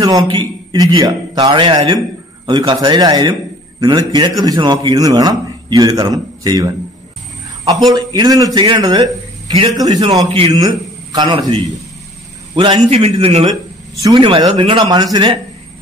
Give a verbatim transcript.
നോക്കി ഇരിക്കുക. താഴെയായാലും ഒരു കസേരയിലായാലും നിങ്ങൾ കിഴക്ക് ദിശ നോക്കി ഇരുന്ന് വേണം ഈ ഒരു കർമ്മം ചെയ്യുവാൻ. അപ്പോൾ ഇനി നിങ്ങൾ ചെയ്യേണ്ടത് കിഴക്ക് ദിശ നോക്കി ഇരുന്ന് കണ്ണടച്ചിരിക്കുക. ഒരു അഞ്ച് മിനിറ്റ് നിങ്ങൾ ശൂന്യമായി, അതായത് നിങ്ങളുടെ മനസ്സിനെ